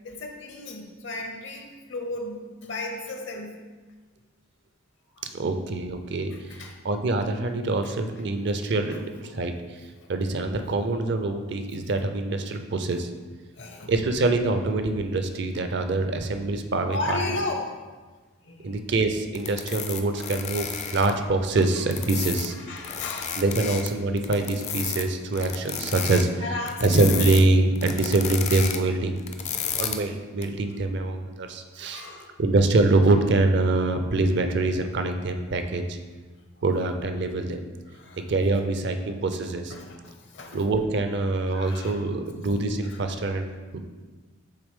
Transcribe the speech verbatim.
It's a clean, so entry floor by itself. Okay, okay. On the other hand, it also in industrial side. That is another common of robotic is that of industrial process, especially in the automotive industry that other assemblies private What do you parts. know? In the case, industrial robots can move large boxes and pieces. They can also modify these pieces through actions such as And answer me. assembling and disassembling them, welding, or mel- melting them, among others. Industrial robot can uh, place batteries and connect them, package product and label them. They carry out recycling processes. Robot can uh, also do this in faster and